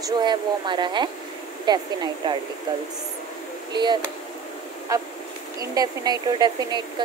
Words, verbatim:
जो है वो हमारा है डेफिनाइट आर्टिकल्स। क्लियर। अब इनडेफिनाइट और डेफिनाइट का